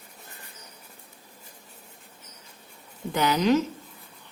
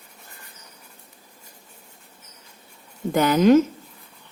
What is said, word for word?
Then